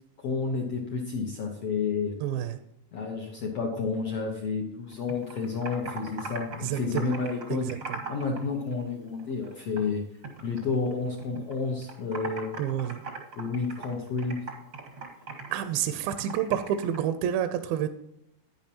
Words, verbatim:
quand on était petit, ça fait, Ouais, ah, je sais pas, quand j'avais douze ans, treize ans, on faisait ça, on faisait même à exactement, l'école. exactement. Ah, maintenant, quand on est grandi, on fait plutôt onze contre onze, euh, Ouais. huit contre huit. Ah, mais c'est fatigant par contre le grand terrain à quatre-vingts.